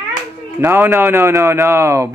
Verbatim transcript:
No, no, no, no, no.